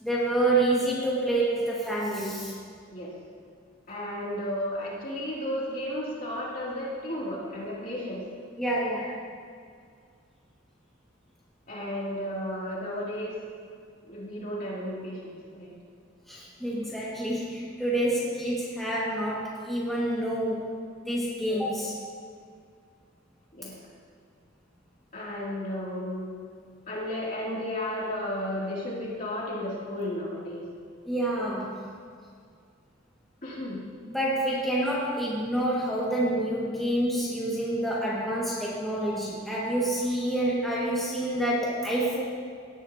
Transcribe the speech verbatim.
They were easy to play with the family. Yes. And uh, actually, those games taught us the teamwork and the patience. Yeah, yeah. And uh, nowadays, we don't have any patience, right? Exactly. Today's kids have not even know these games. Yes. And um, and they, and they are uh, they should be taught in the school nowadays. Yeah, but we cannot ignore how the new games using the advanced technology. Have you seen have you seen that iPhone